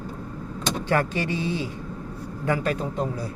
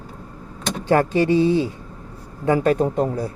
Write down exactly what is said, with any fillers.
จากเจดีย์ดันไปตรงๆเลย